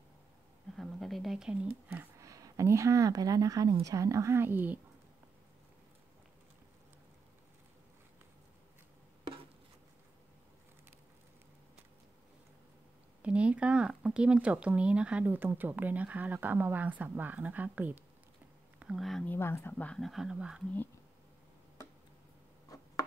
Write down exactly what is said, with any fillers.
นะคะมันก็เลยได้แค่นี้อ่ะอันนี้ห้าไปแล้วนะคะหนึ่งชั้นเอาห้าอีกทีนี้ก็เมื่อกี้มันจบตรงนี้นะคะดูตรงจบด้วยนะคะแล้วก็เอามาวางสับหว่างนะคะกลีบข้างล่างนี้วางสับหว่างนะคะระหว่างนี้